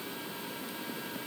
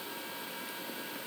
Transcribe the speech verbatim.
(no speech)